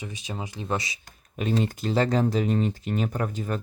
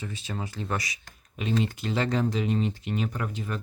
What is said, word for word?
Oczywiście możliwość limitki legendy, limitki nieprawdziwego